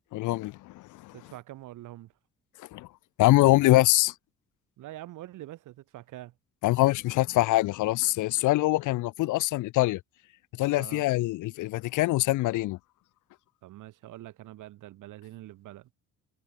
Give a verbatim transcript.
قولهم لي. تدفع كام اقولهم لك؟ يا عم قولهم لي بس. لا يا عم قول لي بس هتدفع كام. يا عم خلاص، مش مش هدفع حاجة. خلاص السؤال هو كان المفروض أصلا إيطاليا. إيطاليا اه فيها ال- الف- الفاتيكان وسان مارينو. طب ماشي، هقول لك انا بقى ده البلدين اللي في بلد.